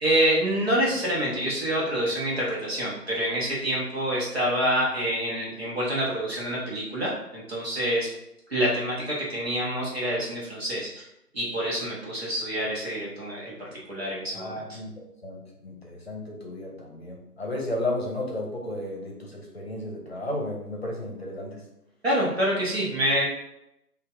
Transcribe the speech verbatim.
Eh, no necesariamente, yo estudiaba producción e interpretación, pero en ese tiempo estaba, eh, en envuelto en la producción de una película, entonces la temática que teníamos era del cine francés, y por eso me puse a estudiar ese director en en particular en ese Ah, momento. interesante, interesante tu vida también. A ver si hablamos en otra un poco de, de tus experiencias de trabajo, me, me parecen interesantes. Claro, claro que sí, me